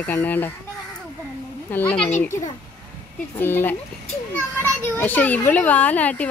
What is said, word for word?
കണ്ട കണ്ട നല്ല ഭംഗി നല്ല. പക്ഷെ ഇവള് വാലാട്ടി